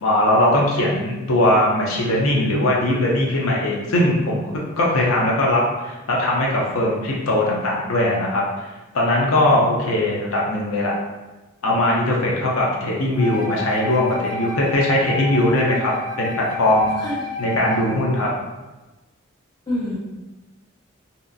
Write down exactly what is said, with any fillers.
เอ่อเราเราต้องเขียนตัว Machine Learning หรือว่า Deep Learning ขึ้นมาเองซึ่งผมก็เคยทำแล้วก็รับรับทำให้กับเฟิร์มคริปโตต่างๆด้วยนะครับตอนนั้นก็โอเคระดับหนึ่งเลยล่ะเอามาอินเทอร์เฟซเข้ากับ TradingView มาใช้ร่วมกับ TradingView เคยได้ใช้ TradingView ด้วยไหมครับเป็นแพลตฟอร์มในการดูหุ้นครับอืม